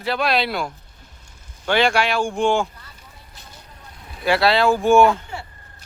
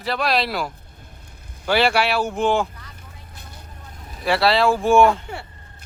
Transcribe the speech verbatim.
ભાઈ અહીંનો તો એક અહીંયા ઊભો એક અહીંયા ઊભો